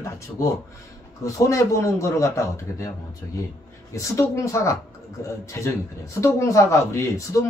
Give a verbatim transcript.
낮추고 그 손해보는 거를 갖다가 어떻게 돼요? 뭐 저기 수도공사가 그 재정이 그래요. 수도공사가 우리 수도